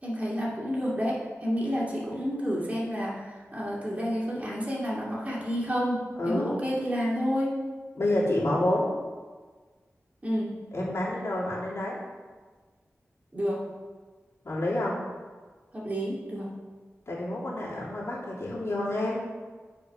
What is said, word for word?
Em thấy là cũng được đấy. Em nghĩ là chị cũng thử xem là ờ, thử lên cái phương án xem là nó có khả thi không. Nếu mà Ừ, ok thì làm thôi. bây giờ chị bỏ vốn, Ừ, em bán đến đâu em ăn đến đấy, được, hợp lý không? hợp lý, được. Tại vì mối quan hệ ở ngoài Bắc thì chị không nhiều hơn em.